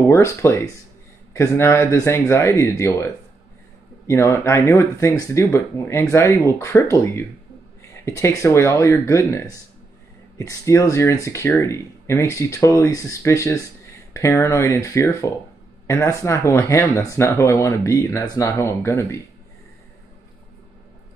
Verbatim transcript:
the worst place, because now I had this anxiety to deal with. You know, I knew what the things to do, but anxiety will cripple you. It takes away all your goodness. It steals your insecurity. It makes you totally suspicious, paranoid, and fearful. And that's not who I am. That's not who I want to be. And that's not who I'm going to be.